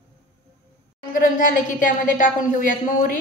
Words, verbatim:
गरम झाले की त्यामध्ये टाकून घेऊयात मोहरी